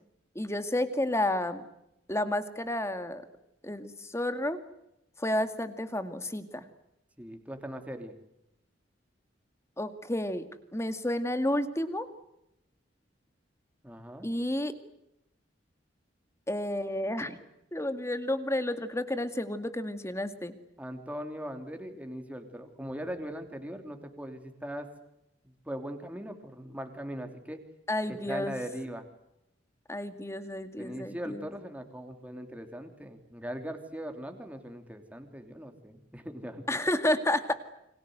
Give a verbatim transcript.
Y yo sé que la, la máscara, el zorro, fue bastante famosita. Sí, tú hasta en una serie. Ok, me suena el último Ajá. y eh, ay, se me olvidó el nombre del otro, creo que era el segundo que mencionaste. Antonio Banderas, inicio del toro. Como ya te ayudé el anterior, no te puedo decir si estás por buen camino o por mal camino, así que Ay, está en la Dios, deriva. ay, Dios, ay, Dios, ay, Benicio del Toro Dios. suena como suena interesante. Gael García Bernal también suena interesante, yo no sé. Yo no.